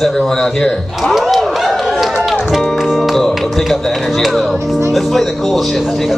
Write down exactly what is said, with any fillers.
Everyone out here. Cool. We'll pick up the energy a little. Let's play the cool shit. Pick up